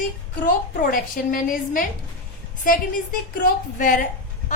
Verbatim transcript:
the crop production management. Second is the crop